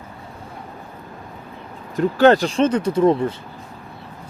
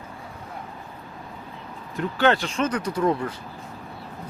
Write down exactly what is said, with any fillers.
Трюкач, а що ти тут робиш?